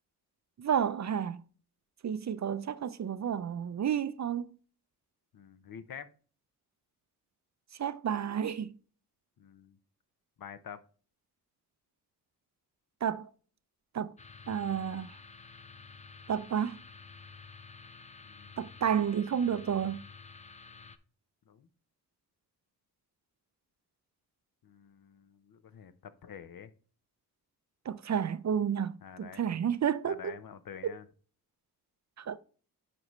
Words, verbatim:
Vở hả? Thì chỉ có chắc là chỉ có vở ghi thôi. Ừ, ghi chép. Chép bài. Ừ, bài tập. Tập. Tập à, tập à? Tập tành thì không được rồi. Đúng. Ừ, có thể tập thể. Tập thể, ừ nhở, À tập đấy, thể. à đấy, mượn một từ nhá.